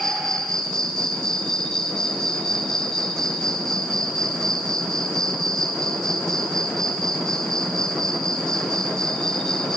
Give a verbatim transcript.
(no speech)